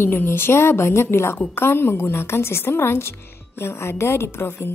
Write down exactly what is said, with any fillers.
Di Indonesia banyak dilakukan menggunakan sistem ranch yang ada di provinsi